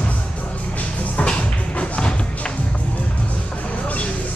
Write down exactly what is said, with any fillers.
(no speech)